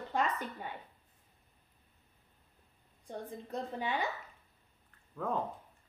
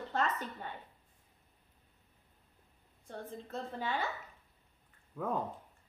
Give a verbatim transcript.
a plastic knife. So is it a good banana? No.